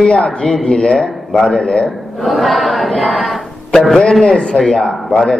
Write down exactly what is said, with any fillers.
Ya Jin Dile, Badale, Tabene Saya, Badale.